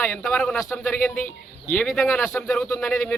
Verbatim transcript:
ఎంతవరకు నష్టం జరిగింది, ఏ విధంగా నష్టం జరుగుతుందనేది